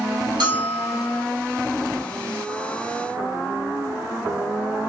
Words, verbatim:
(no speech)